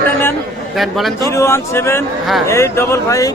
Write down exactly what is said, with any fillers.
দেন বলেন তো zero one seven eight double five